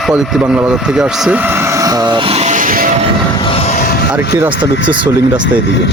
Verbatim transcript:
প্রযুক্তি বাংলা বাজার থেকে আসছে। আর আরেকটি রাস্তা ঢুকছে সোলিং রাস্তা এদিকে।